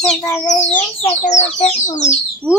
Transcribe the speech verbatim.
Sebagai satu wujud